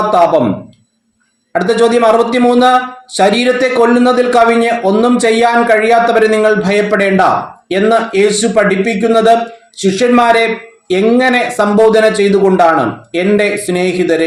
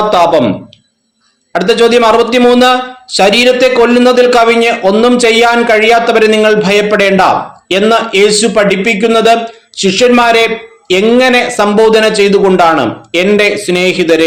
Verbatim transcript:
താപം. അടുത്ത ചോദ്യം അറുപത്തിമൂന്ന്. ശരീരത്തെ കൊല്ലുന്നതിൽ കവിഞ്ഞ് ഒന്നും ചെയ്യാൻ കഴിയാത്തവരെ നിങ്ങൾ ഭയപ്പെടേണ്ട എന്ന് യേശു പഠിപ്പിക്കുന്നത് ശിഷ്യന്മാരെ എങ്ങനെ സംബോധന ചെയ്തുകൊണ്ടാണ്? എന്റെ സ്നേഹിതരെ